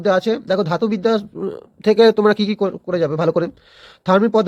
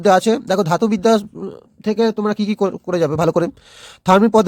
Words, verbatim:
আছে। দেখো ধাতুবিদ্যা থেকে তোমরা কী কী করে যাবে ভালো করে। থার্মি পদ্ধতি